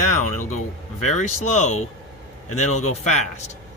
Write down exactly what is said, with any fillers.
down, it'll go very slow, and then it'll go fast.